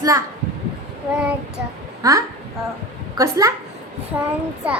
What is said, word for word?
कसला हा कसला फॅनचा